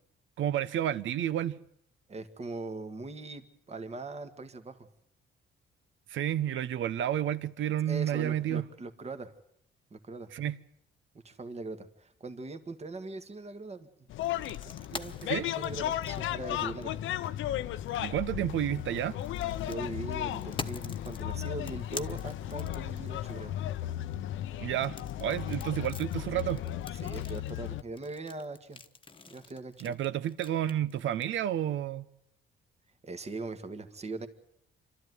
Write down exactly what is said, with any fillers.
Como pareció a Valdivia igual. Es como muy alemán, Países Bajos. Sí, y los yugoslavos igual que estuvieron Eso, allá los, metidos. los, los croatas. Los croatas. Sí. Mucha familia croata. Cuando viví en Punta Arenas, mi vecino era croata. cuarenta. Efectivamente, Maybe a ¿Sí? majority of them era thought what chileno. they were doing was ¿Y right. cuánto tiempo viviste allá? But we all know Yo that's viví wrong. desde el- cuando nací, dos mil dos hasta el dos mil ocho, creo. Ya. Ay, entonces igual tuviste su rato. Sí, estoy hasta rato. Y después me vine a Chile. Yo estoy acá en Ya, Chile. pero ¿te fuiste con tu familia o...? Eh, sí, con mi familia. Sí, yo tengo